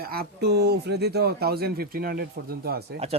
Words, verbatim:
Up to উপরে দিতে thousand fifteen hundred পর্যন্ত আছে। আচ্ছা